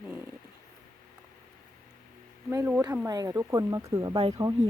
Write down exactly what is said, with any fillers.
นี่ไม่รู้ทำไมค่ะทุกคนมะเขือใบเขาเหี่ยว